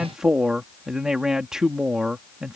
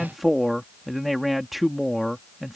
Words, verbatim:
four, and then they ran two more, and